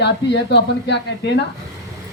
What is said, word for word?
आती है तो अपन क्या कहते हैं ना,